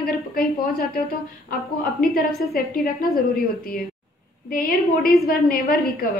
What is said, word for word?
अगर कहीं पहुंच जाते हो तो आपको अपनी तरफ से सेफ्टी रखना ज़रूरी होती है। There bodies were never recover.